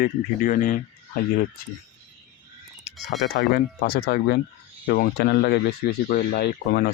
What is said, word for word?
Video নিয়ে হাজির হচ্ছি। সাথে থাকবেন, পাশে থাকবেন এবং চ্যানেলটাকে বেশি বেশি করে লাইক, কমেন্ট